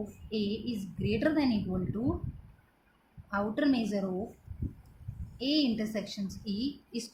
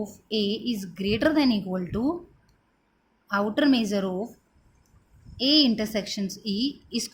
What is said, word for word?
of A is greater than equal to outer measure of A intersections E is